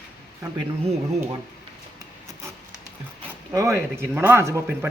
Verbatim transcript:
มันเป็นหูเป็นหูก่อนเอ้ยได้กินมาเนาะจะบอกเป็น